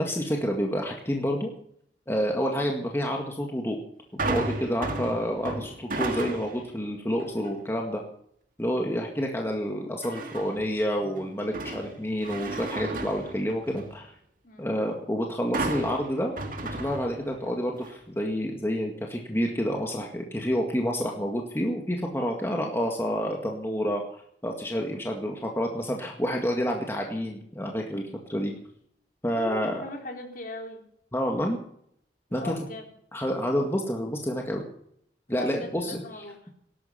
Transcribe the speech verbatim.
نفس الفكره بيبقى حاجتين برضو. اول حاجه بيبقى فيها عرض صوت وضوء، بتقعدي كده عارفه عرض صوت وضوء زي اللي موجود في في الاقصر والكلام ده، اللي هو يحكي لك على الاثار الفرعونيه والملك مش عارف مين وشويه حاجات يطلعوا يتكلموا كده. آه وبتخلصي العرض ده وتطلعي بعد كده تقعدي برضو في زي زي كافيه كبير كده او مسرح كافيه، وفي مسرح موجود فيه وفي فقرات لا رقاصه تنوره رقص شرقي مش عارف فقرات، مثلا واحد يقعد يلعب بتعابين، انا فاكر الفتره دي. ف بحب الحاجات دي قوي لا والله لا تت- بجد. ه- هتتبسط هتتبسط هناك قوي. لا لا بجد بص، لازم اروح.